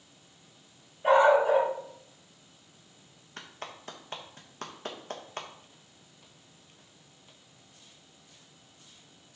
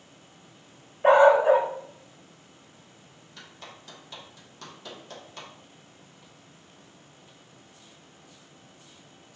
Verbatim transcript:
(no speech)